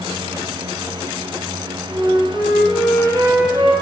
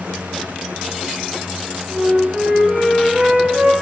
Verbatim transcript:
(no speech)